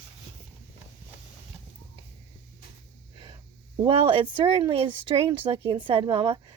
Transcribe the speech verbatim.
"Well, it certainly is strange looking," said Mamma.